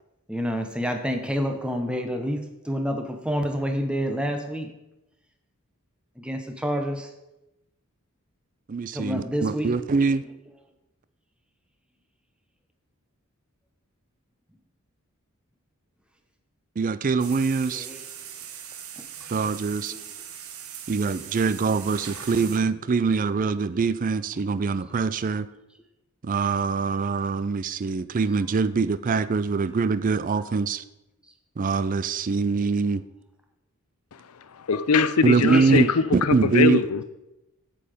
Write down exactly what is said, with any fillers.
You know what I'm saying? Y'all think Caleb gonna be able to at least do another performance what he did last week against the Chargers? Let me see. Coming up this week. You got Caleb Williams, Chargers. You got Jared Goff versus Cleveland. Cleveland got a real good defense. You're going to be under pressure. Uh, let me see. Cleveland just beat the Packers with a really good offense. Uh, let's see. They still see the Johnson Cooper Cup available.